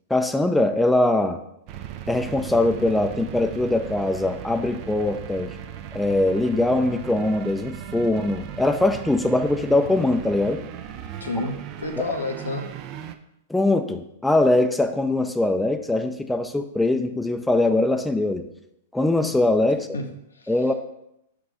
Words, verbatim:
Cassandra, ela é responsável pela temperatura da casa, abrir portas, é, ligar um micro-ondas, um forno. Ela faz tudo, só basta eu te dar o comando, tá ligado? Sim. Legal, Alex, né? Pronto. A Alexa, quando lançou a Alexa, a gente ficava surpreso. Inclusive, eu falei agora, ela acendeu ali. Quando lançou a Alexa, ela